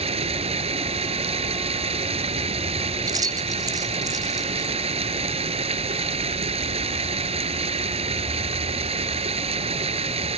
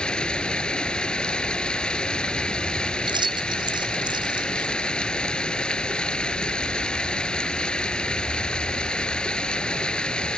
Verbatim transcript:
(no speech)